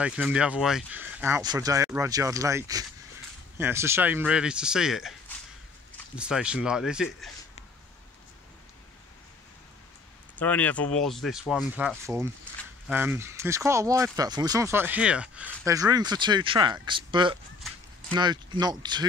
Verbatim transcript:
taking them the other way out for a day at Rudyard Lake. Yeah, it's a shame really to see it, the station like this. It, there only ever was this one platform. Um, it's quite a wide platform. It's almost like here, there's room for two tracks, but no, not two